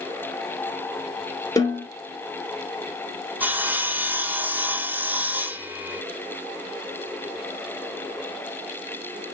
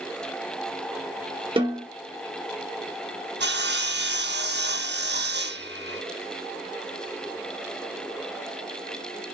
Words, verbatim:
(no speech)